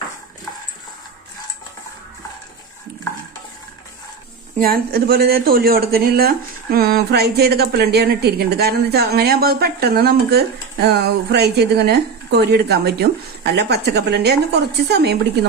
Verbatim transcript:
ഞാൻ ഇതുപോലെ തൊലി കൊടുക്കാനുള്ള ഫ്രൈ ചെയ്ത കപ്പലണ്ടിയാണ് ഇട്ടിരിക്കുന്നത്. കാരണം എന്താ വെച്ചാൽ അങ്ങനെയാകുമ്പോൾ പെട്ടെന്ന് നമുക്ക് ഫ്രൈ ചെയ്ത് ഇങ്ങനെ കോരിയെടുക്കാൻ പറ്റും. അല്ല പച്ചക്കപ്പലണ്ടി അതിന് കുറച്ച് സമയം പിടിക്കും